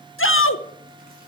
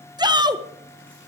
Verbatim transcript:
Go!